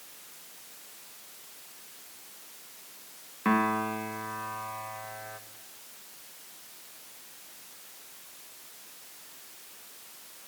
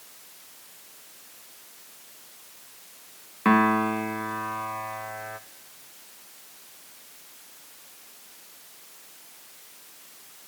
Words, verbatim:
(no speech)